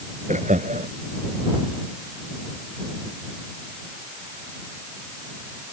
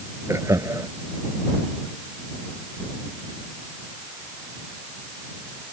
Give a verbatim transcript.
Certo.